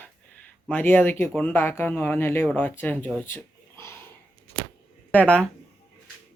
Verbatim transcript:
മര്യാദയ്ക്ക് കൊണ്ടാക്കാമെന്ന് പറഞ്ഞല്ലേ ഇവിടെ അച്ഛൻ ചോദിച്ചു. എടാ